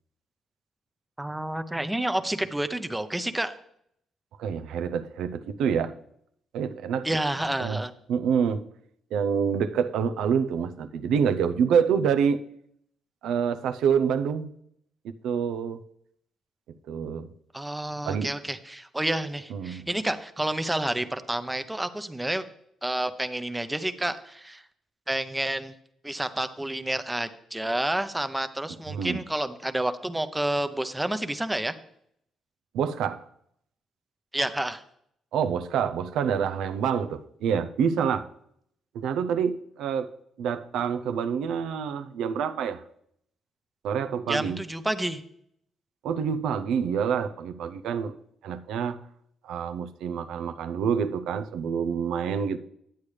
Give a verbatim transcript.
Ah, kayaknya yang opsi kedua itu juga oke sih, Kak. Oke, yang heritage heritage itu ya? Oh itu enak Iya, tuh, heeh eee, heeh. mhm, yang dekat alun-alun tuh Mas nanti. Jadi nggak jauh juga tuh dari, eee, stasiun Bandung, itu. Itu. Oke Pagi oke. Oh ya nih, ini hmm. Kak, kalau misal hari pertama itu aku sebenarnya, eee, pengen ini aja sih Kak, pengen wisata kuliner aja, sama terus mungkin Mhm. kalau ada waktu mau ke Boscha masih bisa nggak ya? Boscha? Iya, heeh. Oh Boscha, Boscha daerah Lembang tuh. Iya, bisalah. Rencana tuh tadi, eee, datang ke Bandungnya jam berapa ya? Sore atau Jam pagi? tujuh pagi. Oh tujuh pagi, iyalah pagi-pagi kan enaknya, eee, musti makan-makan dulu gitu kan sebelum main git